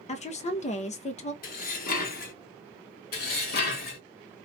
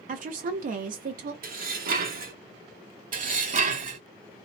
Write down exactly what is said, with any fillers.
After some days, they told